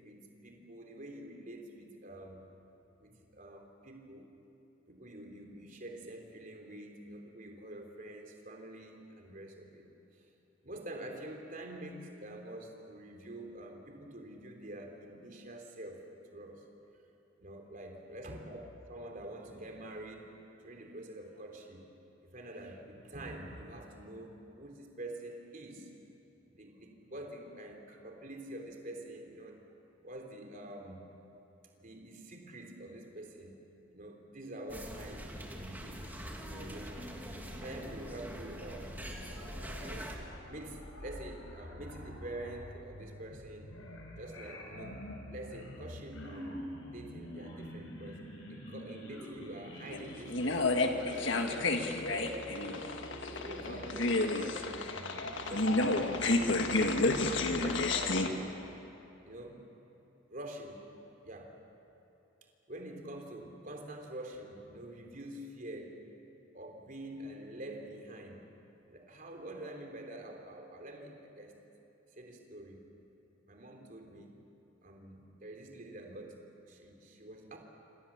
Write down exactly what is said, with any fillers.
with people, the way you relate with um with um people, people you, you, you share the same feeling with, you know, people you call your friends, family, and the rest of it. Most time I feel time makes um, us to review um, people to review their initial self to us. You know, like let's talk about someone that wants to get married during the process of courtship. You find out that with time you have to know who this person is, the, the what's the um, capability of this person, you know, what's the um the, the secret of this person. You know, these are what I trying to help you uh, meet, let's say uh, meeting the parent of this person, just like, you know, let's say courtship and dating, they are different because in, co- in dating you are hiding. You know, that, that sounds crazy, right? I mean, really, you know, people are going to look at you and just think, you know, rushing, yeah. When it comes to constant rushing, you know, reduce fear of being uh, left behind. Like, how? What do I mean by that? I'll, I'll, I'll- let me I guess, say this story. My mom told me um, there is this lady that got she she was up